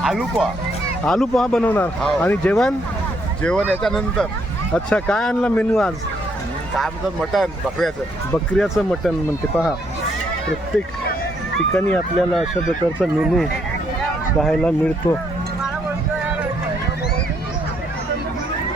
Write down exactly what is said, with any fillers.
आलू पोहा आलू पोहा बनवणार आणि जेवण जेवण याच्यानंतर. अच्छा, काय आणला मेनू आज? काय म्हणतात, मटण, बकऱ्याचं बकऱ्याचं मटण म्हणते. पहा, प्रत्येक ठिकाणी आपल्याला अशा प्रकारचा मेनू पाहायला मिळतो.